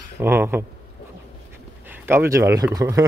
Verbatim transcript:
어 까불지 말라고.